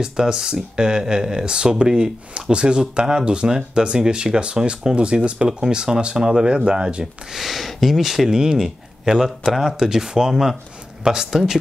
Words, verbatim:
Das, é, é, sobre os resultados, né, das investigações conduzidas pela Comissão Nacional da Verdade. E Micheline, ela trata de forma bastante